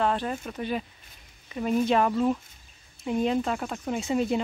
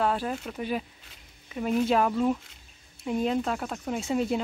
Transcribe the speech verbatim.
Protože krmení ďáblů není jen tak a tak to nejsem jediná.